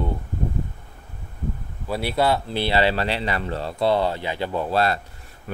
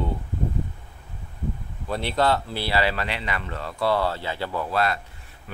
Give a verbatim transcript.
วันนี้ก็มีอะไรมาแนะนำเหรอก็อยากจะบอกว่า